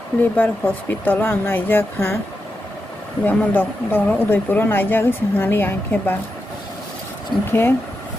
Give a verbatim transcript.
liver hospital आं नायजाक हा बेयाव दं उदयपुराव नायजाक हानि आं खेबा ओंखे